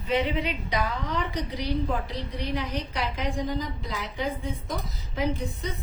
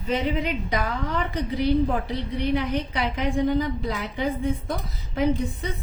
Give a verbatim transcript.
Very very dark green bottle green आहे. काय काय जणांना ब्लॅकच दिसतो, पण दिस इज